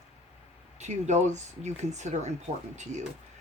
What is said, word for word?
to those you consider important to you.